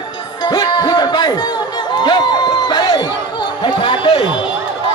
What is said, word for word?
ฮึดขึ้นไปยกไปเลยให้ขาดเลย